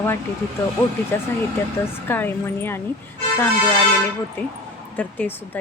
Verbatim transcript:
वाटीत इथं ओटीच्या साहित्यातच काळे मणी आणि तांदूळ आलेले होते, तर ते सुद्धा